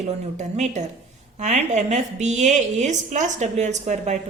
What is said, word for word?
kilonewton meter, and M F B A is plus W L square by two